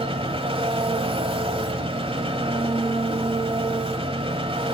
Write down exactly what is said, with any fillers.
(no speech)